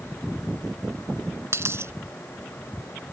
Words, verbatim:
(no speech)